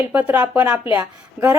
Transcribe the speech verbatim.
बेलपत्र आपण आपल्या घरात